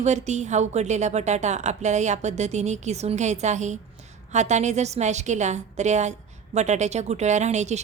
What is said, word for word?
वरती हा उकडलेला बटाटा आपल्याला या पद्धतीने किसून घ्यायचा आहे। हाताने जर स्मॅश केला तर या बटाट्याच्या गुठळ्या राहण्याची